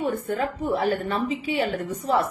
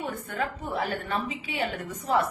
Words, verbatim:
ஒரு சிறப்பு அல்லது நம்பிக்கை அல்லது விசுவாசம்